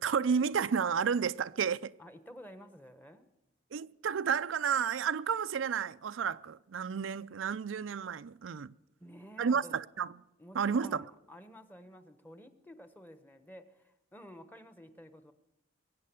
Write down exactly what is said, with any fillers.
鳥みたいなのあるんでしたっけ？あ、行ったことあります？行ったことあるかな？あるかもしれない。おそらく。何年、何十年前に。うん。ねえ、ありましたか？もありましたか？ちろんあります、あります。鳥っていうかそうですね。で、うん、わかります、言いたいこと。